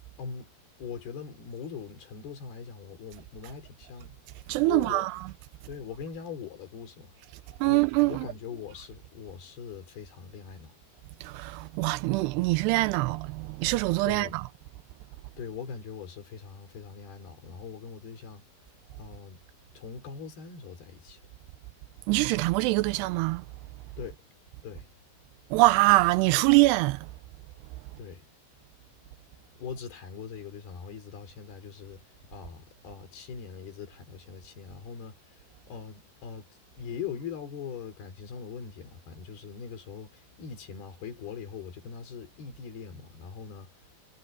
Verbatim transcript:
嗯，我觉得某种程度上来讲，我我我们还挺像的。真的吗？对，我跟你讲我的故事嘛。嗯嗯。我感觉我是我是非常恋爱脑。哇，你你是恋爱脑，你射手座恋爱对脑。对，我感觉我是非常非常恋爱脑。然后我跟我对象，呃，从高三的时候在一起的。你是只谈过这一个对象吗？对对哇，你初恋。对，我只谈过这一个对象，然后一直到现在就是啊啊、呃呃七年了，一直谈到现在七年。然后呢，呃呃也有遇到过感情上的问题了，反正就是那个时候疫情嘛，回国了以后我就跟他是异地恋嘛，然后呢